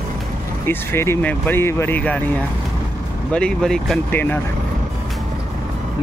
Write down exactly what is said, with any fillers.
इस फेरी में बड़ी बड़ी गाड़ियाँ, बड़ी बड़ी कंटेनर